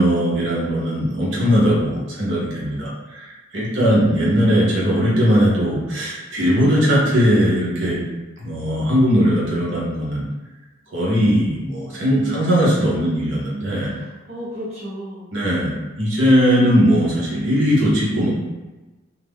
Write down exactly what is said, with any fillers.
이라는 거는 엄청나다고 생각이 됩니다. 일단 옛날에 제가 어릴 때만 해도 빌보드 차트에 이렇게 어 한국 노래가 들어가는 거는 거의 뭐 생 상상할 수도 없는 일이었는데 어 그렇죠. 네. 이제는 뭐 사실 일 이 도 찍고